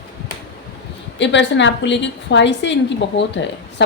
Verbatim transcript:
ये पर्सन आपको लेके ख्वाहिशें इनकी बहुत है,